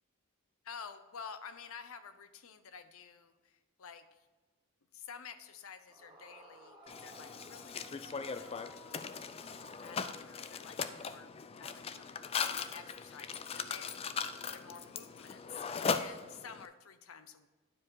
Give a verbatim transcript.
Oh, well, I mean, I have a routine that I do. Like some exercises are daily because they're like really three twenty out of five. I don't know, they're like more I don't even know what they're called, exercises a day. They're more movements. And some are three times a